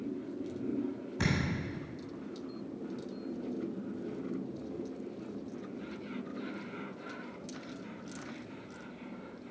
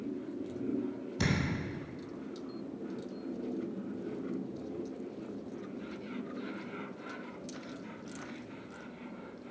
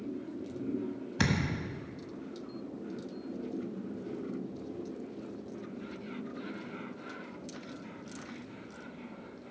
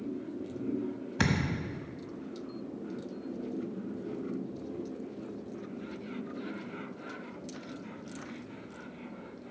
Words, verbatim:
(no speech)